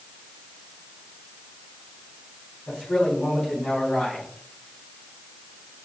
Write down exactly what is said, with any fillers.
That's really limited in our ride.